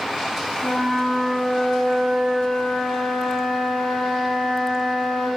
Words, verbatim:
(no speech)